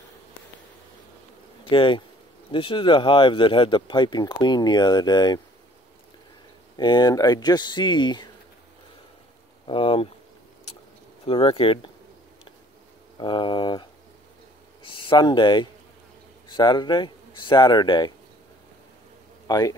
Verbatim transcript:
Okay, this is the hive that had the piping queen the other day, and I just see, um, for the record, uh, Sunday, Saturday, Saturday, I